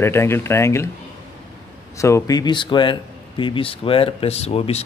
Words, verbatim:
right angle triangle. So P B square, P B square plus O B square